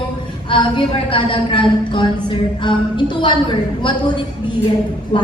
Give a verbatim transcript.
Uh, Viva Arcada Grand Concert. Um, into one word, what would it be and why?